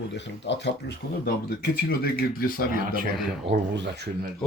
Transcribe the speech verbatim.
ეხლა ათ აპრილს ქონდა დამბლე კეთილო დეგერ დღეს არიან დამბლე ორ ოცდაჩვენმე